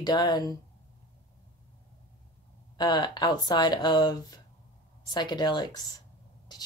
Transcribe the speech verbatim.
done uh, outside of psychedelics.